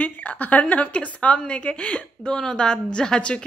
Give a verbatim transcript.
अर्नव के सामने के दोनों दांत जा चुके।